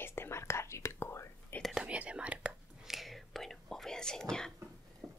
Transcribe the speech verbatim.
es de marca Ripcord. Este también es de marca. Bueno, os voy a enseñar